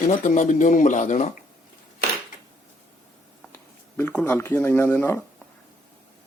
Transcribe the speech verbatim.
ਇਹਨਾਂ ਤਿੰਨਾਂ ਬਿੰਦੂਆਂ ਨੂੰ ਮਿਲਾ ਦੇਣਾ ਬਿਲਕੁਲ ਹਲਕੀ ਨਾਲ ਇਹਨਾਂ ਦੇ ਨਾਲ।